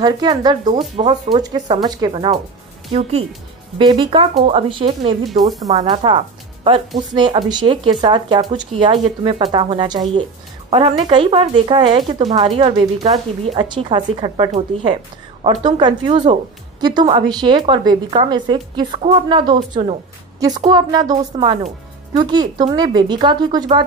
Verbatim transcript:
घर के अंदर दोस्त बहुत सोच के समझ के बनाओ, क्योंकि बेबिका को अभिषेक ने भी दोस्त माना था, पर उसने अभिषेक के साथ क्या कुछ किया ये तुम्हें पता होना चाहिए। और हमने कई बार देखा है कि तुम्हारी और बेबिका की भी अच्छी खासी खटपट होती है और तुम कंफ्यूज हो कि तुम अभिषेक और बेबिका में से किसको अपना दोस्त चुनो, किसको अपना दोस्त मानो, क्योंकि तुमने बेबिका की कुछ बात